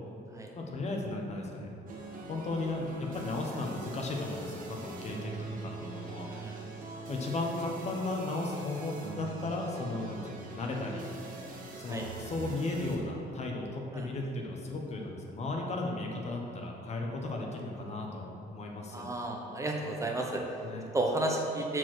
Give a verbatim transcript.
はい、まあ、とりあえずなんなんですかね、本当にやっぱり直すのは難しいと思うんですよ、過去の経験とかのものは。まあ、一番簡単な直す方法だったら、その慣れたり、その、はい、そう見えるような態度を取ってみるっていうのがすごくなんですよ、周りからの見え方だったら変えることができるのかなと思います。ああ、ありがとうございます。ちょっとお話聞いて